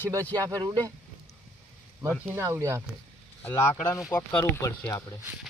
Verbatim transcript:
પછી આ ફેર ઉડે મરચી ના ઉડે આ ફેર લાકડાનું કોક કરવું પડશે આપણે